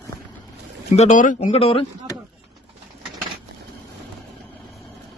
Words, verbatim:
இந்த டோரு உங்க டோரு